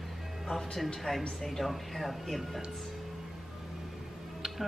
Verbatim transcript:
oftentimes they don't have infants.